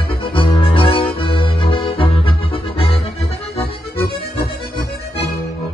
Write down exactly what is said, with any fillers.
(no speech)